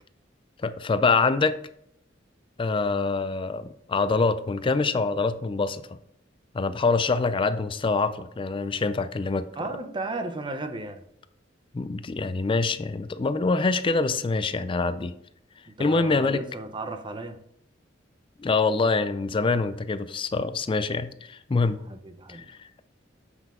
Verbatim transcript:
ف- فبقى عندك آه عضلات منكمشة وعضلات منبسطة. أنا بحاول أشرح لك على قد مستوى عقلك، لأن أنا مش هينفع أكلمك. اه انت عارف انا غبي يعني. يعني ماشي، يعني ما بنقولهاش كده بس ماشي، يعني هنعديه. انت المهم يا قربت ملك. لسه تتعرف عليا. اه والله يعني من زمان وانت كده، بس بس ماشي يعني. المهم، حبيبي حبيبي.